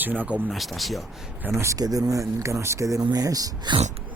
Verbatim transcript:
una com una estació, que no es quedi, que no es quedi només